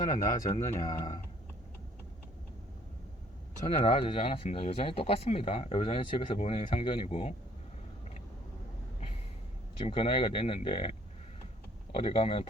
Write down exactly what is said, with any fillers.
전혀 나아졌느냐? 전혀 나아지지 않았습니다. 여전히 똑같습니다. 여전히 집에서 보내는 상전이고, 지금 그 나이가 됐는데 어디 가면